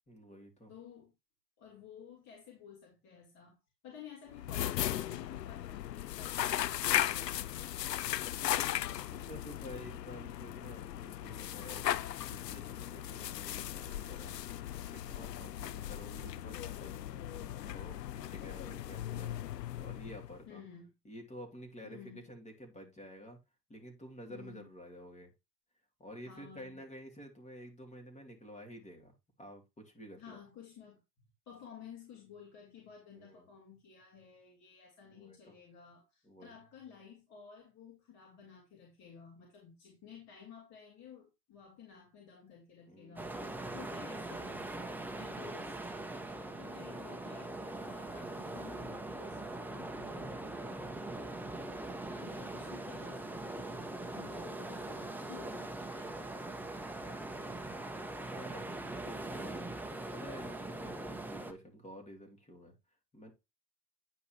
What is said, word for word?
वही तो। तो और वो कैसे बोल सकते हैं ऐसा? पता नहीं ऐसा कोई पॉलिटिशियन है जो उनका फ़ोन यूज़ करके ऐसा बोल सकता है। इसका तो भाई इसका जो भी है ये बताया कि किसी को किसी को मैसेज करो और करो करो अनलॉक हाँ करो ठीक है भाई क्या हुआ और ये अपर का हुँ, ये तो अपनी हुँ। क्लैरिफ़िकेशन देके बच जाएगा लेकिन तुम नज़र में हुँ। ज़रूर आ जाओगे और ये फिर कहीं हाँ। न कहीं से तुम्हें एक दो महीने में निकलवा ही देगा आप कुछ भी कर लो। हाँ, कुछ न परफ़ॉर्मेंस कुछ बोलकर कि बहुत गंदा हुँ, परफ़ॉर्म किया है, ये ऐसा नहीं वही तो, चलेगा और वही। आपका लाइफ़ और वो खराब बना के रखेगा। मतलब जितने टाइम आप रहेंगे वो आपके नाक में दम करके रखेगा। हुँ, और ऐसा भी है कि मैंने दो डिसीज़न लिए थे कि मैं ये करूँगी कि मैं अपने स्कूल के बारे में अपने कॉलेज के बारे में अपने कॉलेज के बारे में मैं बताऊँ तुम्हें डिप्रेशन का और रीज़न क्यों है? मैं